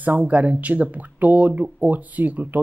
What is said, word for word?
são garantida por todo o ciclo, todo